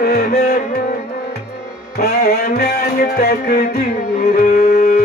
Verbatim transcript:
Amen takdiri